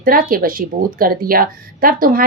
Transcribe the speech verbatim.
तरह के वशीभूत कर दिया, तब तुम्हारे